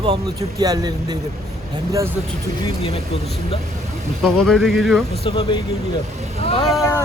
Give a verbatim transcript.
Devamlı Türk yerlerindeydim. Ben biraz da tutucuyum yemek konusunda. Mustafa Bey de geliyor. Mustafa Bey geliyor. Aa!